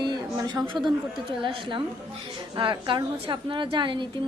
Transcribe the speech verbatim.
মানে সংশোধন করতে চলে আসলাম। আর কারণ হচ্ছে আপনারা জানেন ইতিমধ্যে